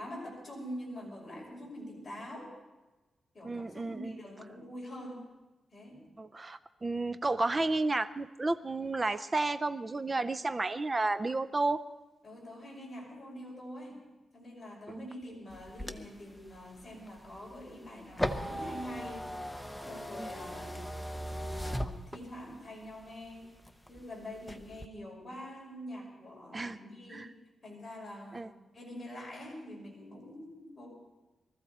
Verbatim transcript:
mà tập trung nhưng mà ngược lại cũng giúp mình tỉnh táo, kiểu cảm Ừm, giác ừm, đi ừm. đường nó cũng vui hơn. Thế. Ờ, ừm, cậu có hay nghe nhạc lúc lái xe không? Ví dụ như là đi xe máy hay là đi ô tô? Tớ, tớ hay nghe nhạc lúc đi ô tô ấy, cho nên là tớ mới đi tìm ờ, li, ờ, tìm ờ, xem là có gợi ý bài nào mà thấy hay hay, xong rồi ờ, ờ, thi thoảng thay nhau nghe. Chứ gần đây thì nghe nhiều quá nhạc của Hàn Ni, thành ra là Ừ. nghe đi nghe lại ấy, vì mình cũng cũng